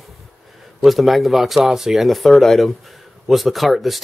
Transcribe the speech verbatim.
was the Magnavox Odyssey, and the third item was the cart this